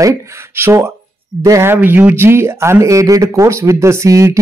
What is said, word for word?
right? So they have U G unaided course with the C E T